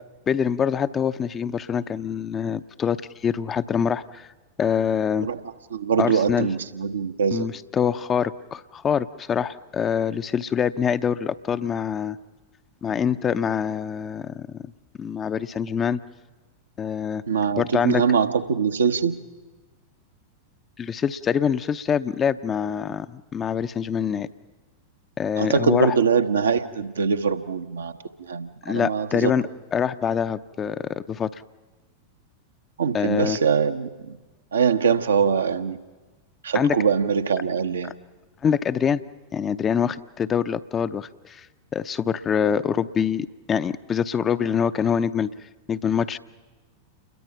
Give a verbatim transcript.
بيلرين برضه حتى هو في ناشئين برشلونة كان آه، بطولات كتير، وحتى لما راح آه، يروح أرسنال برضه قدم أرسنال السنة دي ممتازة. مستوى خارق خارق بصراحة. آه، لوسيلسو لعب نهائي دوري الأبطال مع مع انت مع مع باريس سان جيرمان. آه، مع برضه توتنهام عندك أعتقد لسيلسو. لوسيلسو تقريبا، لوسيلسو لعب لعب مع مع باريس سان جيرمان النهائي. آه، أعتقد هو برضه راح، لعب نهائي ضد ليفربول مع توتنهام على ما لا تقريبا أتذكر. راح بعدها ب- بفترة. ممكن، آه، بس يعني أيا كان فهو يعني خد كوبا عندك أمريكا على الأقل يعني. عندك أدريان، يعني أدريان واخد دوري الأبطال، واخد آه، سوبر آه، أوروبي، يعني بالذات سوبر أوروبي لأن هو كان هو نجم ال- نجم الماتش.